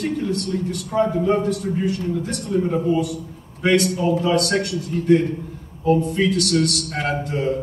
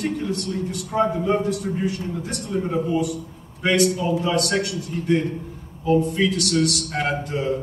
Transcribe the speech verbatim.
meticulously described the nerve distribution in the distal limb of the horse based on dissections he did on fetuses and uh,